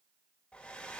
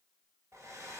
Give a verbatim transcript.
(no speech)